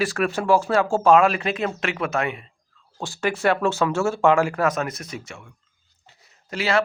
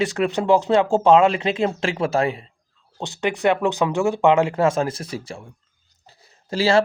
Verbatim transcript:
Description box में आपको पहाड़ा लिखने की हम ट्रिक बताए हैं, उस ट्रिक से आप लोग समझोगे तो पहाड़ा लिखना आसानी से सीख जाओगे। चलिए यहाँ